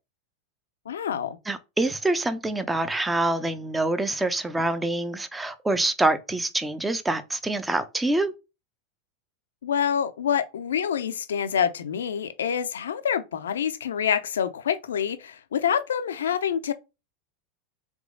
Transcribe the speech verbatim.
Wow. Now, is there something about how they notice their surroundings or start these changes that stands out to you? Well, what really stands out to me is how their bodies can react so quickly without them having to.